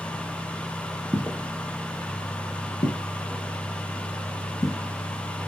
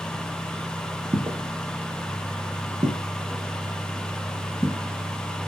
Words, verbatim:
(no speech)